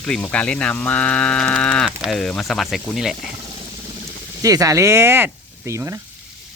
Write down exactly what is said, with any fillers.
กลิ่นของการเล่นน้ำมากเออมาสะบัดใส่กูนี่แหละจีสาเลสตีมันกันนะ